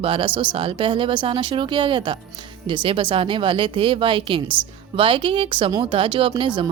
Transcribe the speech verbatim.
बारह सौ साल पहले बसाना शुरू किया गया था, जिसे बसाने वाले थे वाइकिंग्स। वाइकिंग एक समूह था जो अपने